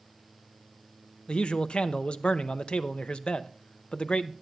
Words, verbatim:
The usual candle was burning on the table near his bed, but the great